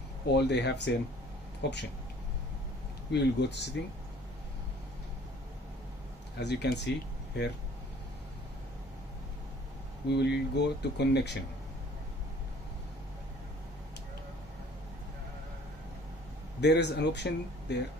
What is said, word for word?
all they have same option. We will go to setting. As you can see here, we will go to connection. There is an option there